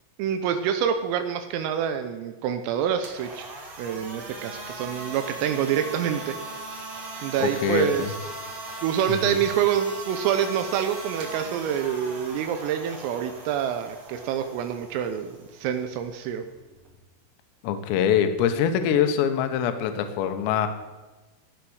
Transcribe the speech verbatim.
Mm, Pues yo suelo jugar más que nada en computadoras Switch, eh, en este caso, que son lo que tengo directamente. De ahí Ok, pues, ok. usualmente de mis juegos usuales no salgo, como en el caso del League of Legends o ahorita que he estado jugando mucho el Zen Zone Zero. Ok, pues fíjate que yo soy más de la plataforma